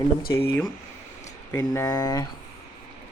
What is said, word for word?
വീണ്ടും ചെയ്യും. പിന്നെ